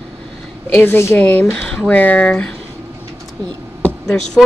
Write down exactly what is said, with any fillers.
is a game where there's four